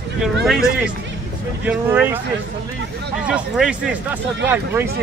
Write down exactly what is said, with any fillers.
You're racist. You're racist. You're just racist. That's what you are, racist.